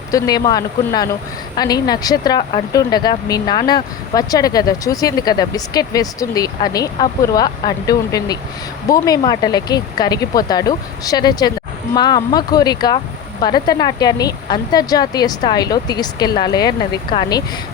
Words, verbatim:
చెప్తుందేమో అనుకున్నాను అని నక్షత్ర అంటుండగా మీ నాన్న వచ్చాడు కదా, చూసింది కదా బిస్కెట్ వేస్తుంది అని అపూర్వ అంటూ ఉంటుంది. భూమి మాటలకి కరిగిపోతాడు శరత్చంద్ర. మా అమ్మ కోరిక భరతనాట్యాన్ని అంతర్జాతీయ స్థాయిలో తీసుకెళ్ళాలి అన్నది, కానీ